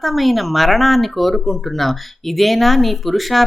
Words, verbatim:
మరణాన్ని కోరుకుంటున్నావు. ఇదేనా నీ పురుషార్థ